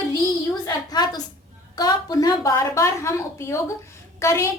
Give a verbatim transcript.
Reuse अर्थात उसका पुनः बार बार हम उपयोग करें।